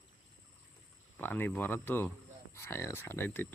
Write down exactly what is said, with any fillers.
পানি ভরা তো ছায়া ছাড়াইতে